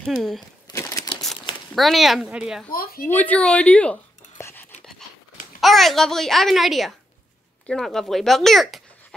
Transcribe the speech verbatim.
Hmm. Bernie, I have an idea. Well, you What's your idea? All right, Lovely, I have an idea. You're not Lovely, but Lyric.